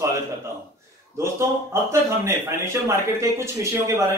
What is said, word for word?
स्वागत करता हूं। दोस्तों, अब तक हमने फाइनेंशियल मार्केट के कुछ विषयों के बारे में